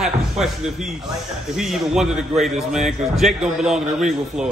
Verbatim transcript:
I have to question if he, if he even one of the greatest, man, because Jake don't belong in the ring with Floyd.